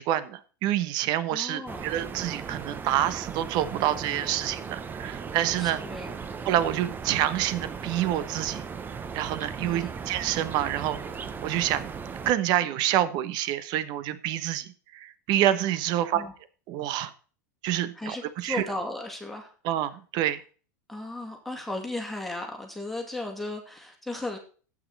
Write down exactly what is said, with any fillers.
惯的。因为以前我是哦，觉得自己可能打死都做不到这件事情的，但是呢，是，后来我就强行的逼我自己，然后呢，因为健身嘛，然后我就想更加有效果一些，所以呢，我就逼自己，逼下自己之后发现，嗯，哇，就是还是回不去了。做到了是吧？嗯，对，哦，啊，好厉害呀！我觉得这种就就很